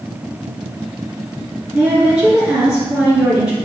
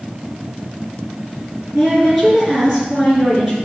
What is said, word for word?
May I eventually ask why you're interested?